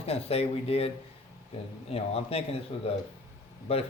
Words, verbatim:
I was gonna say we did, 'cause, you know, I'm thinking this was a, but if